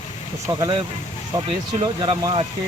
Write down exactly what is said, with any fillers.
তো সকালে সব এসেছিলো যারা মা আজকে